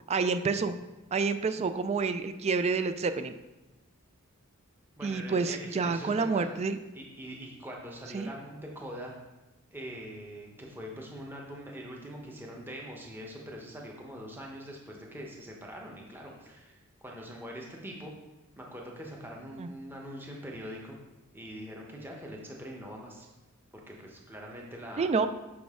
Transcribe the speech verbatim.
Ahí empezó, ahí empezó como el, el quiebre de Led Zeppelin. Bueno, Y pues eh, ya eso es con la muerte verdad. del... Y, y- y cuando salió el Sí, álbum de Coda, eh, que fue pues un álbum, el último que hicieron demos y eso, pero ese salió como dos años después de que se separaron. Y claro, cuando se muere este tipo, me acuerdo que sacaron mm, un anuncio en periódico y dijeron que ya, que Led Zeppelin no va más. Porque pues claramente sí, la, no.